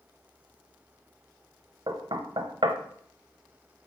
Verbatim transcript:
(no speech)